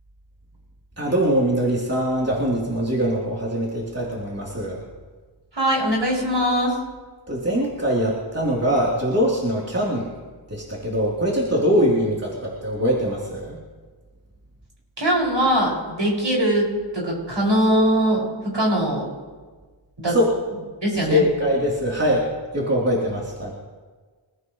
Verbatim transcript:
あ、どうも、みどりさん。じゃあ本日も授業の方を始めていきたいと思います。はい、お願いします。と前回やったのが助動詞の can でしたけど、これちょっとどういう意味かとかって覚えてます？ can はできるとか可能、不可能だそう、ですよね。正解です。はい。よく覚えてました。